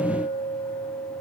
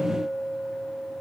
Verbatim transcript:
(no speech)